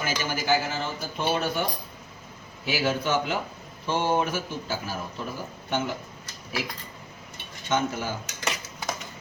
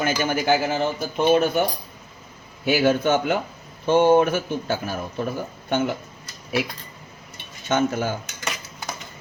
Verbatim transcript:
पण याच्यामध्ये काय करणार आहोत तर थोडंसं हे घरचं आपलं थोडंसं तूप टाकणार आहोत, थोडंसं चांगलं एक छान त्याला